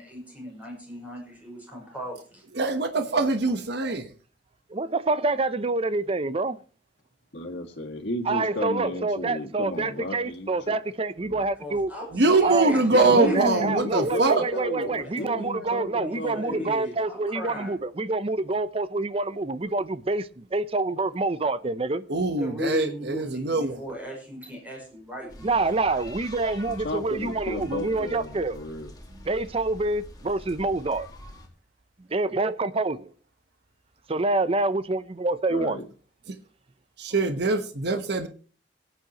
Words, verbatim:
eighteen and nineteen hundreds, it was compulsory. Gang, what the fuck is you saying? What the fuck that got to do with anything, bro? Like I said, he just all right, so look, so if that, so if that's the case, so if that's the case, we gonna have to do. You move the goalpost. What the fuck? Wait, wait, wait, wait. We gonna move the goal. No, we gonna move the goalpost where he wanna move it. We gonna move the goalpost where he wanna move it. We gonna do base Beethoven versus Mozart, then, nigga. Ooh, that is a good one. Before S, you can't ask me right. Nah, nah. We gonna move it to where you wanna move it. We on your field. Beethoven versus Mozart. They're both composers. So now, now, which one you gonna say one? Shit, Dip, Dip said